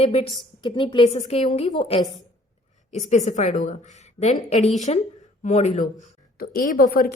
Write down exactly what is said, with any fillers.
Bits कितनी places के होंगी वो एस स्पेसिफाइड होगा। देन एडिशन मॉड्यूलो, तो ए बफर